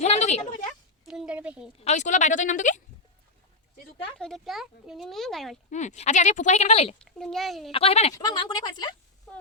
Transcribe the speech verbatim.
মোৰ নামটো কি আৰু স্কুলৰ বাইদেউজনীৰ নামটো কি আজি আজি ফুফু আহি কেনেকুৱা লাগিলে আকৌ আহিবা নে তোমাক মাং কোনে খুৱাইছিলে